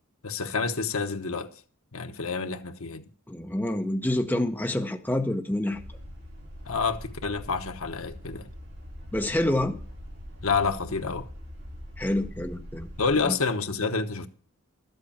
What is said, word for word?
بس الخامس لسه نازل دلوقتي، يعني في الايام اللي احنا فيها دي. اه، والجزء كم، عشر حلقات ولا ثمانية حلقات؟ اه بتتكلم في عشر حلقات كده. بس حلوة. لا لا خطير قوي. حلو حلو حلو. قول لي اصلا المسلسلات اللي انت شفتها.